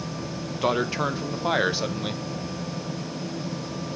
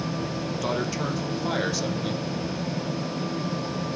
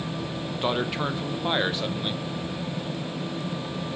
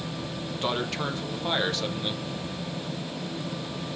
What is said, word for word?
Thought her turn from the fire suddenly.